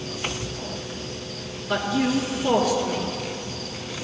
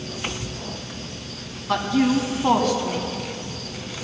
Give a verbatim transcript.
But you forced me.